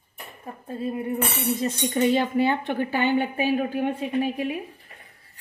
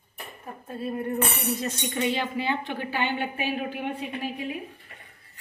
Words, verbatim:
तब तक ये मेरी रोटी नीचे सिक रही है अपने आप, क्योंकि टाइम लगता है इन रोटियों में सीखने के लिए।